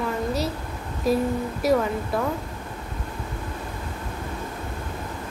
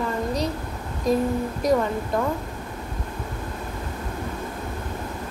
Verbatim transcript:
வாங்கி தின்ட்டு வந்துட்டோம்.